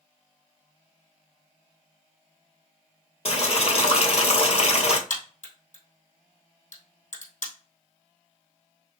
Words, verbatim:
(no speech)